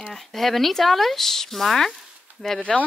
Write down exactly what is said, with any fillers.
Ja, we hebben niet alles, maar we hebben wel